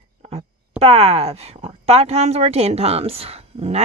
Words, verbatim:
a five, or five times or a ten times. And